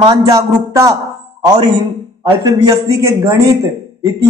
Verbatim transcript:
मान जागरूकता और एफ बी एस सी के गणित,